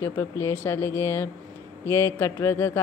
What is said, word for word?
के ऊपर प्लेट्स डाले गए हैं। यह एक कटवर्क का